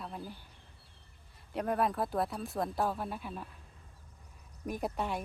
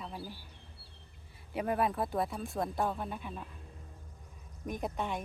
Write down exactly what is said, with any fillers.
วันนี้เดี๋ยวแม่บ้านขอตัวทำสวนต่อก่อนนะคะเนาะมีกระต่าย